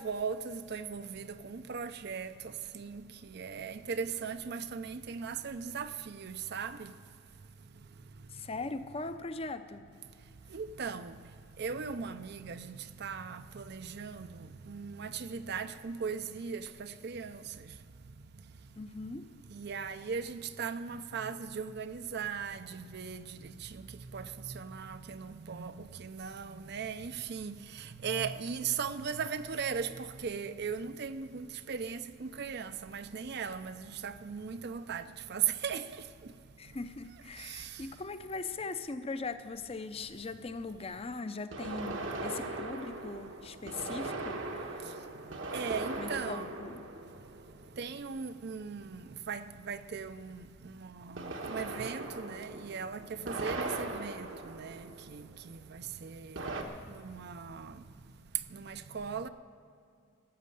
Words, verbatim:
voltas, estou envolvida com um projeto assim que é interessante, mas também tem lá seus desafios, sabe? Sério? Qual é o projeto? Então, eu e uma amiga, a gente está planejando uma atividade com poesias para as crianças. Uhum. E aí a gente está numa fase de organizar, de ver direitinho o que, que pode funcionar, o que não pode, o que não, né? Enfim, é, e são duas aventureiras, porque eu não tenho muita experiência com criança, mas nem ela, mas a gente está com muita vontade de fazer. E como é que vai ser assim o projeto? Vocês já têm um lugar, já tem esse público específico? É, então, tem um... um Vai, vai ter um, um, um evento, né? E ela quer fazer esse evento, né? Que, que vai ser numa, numa escola.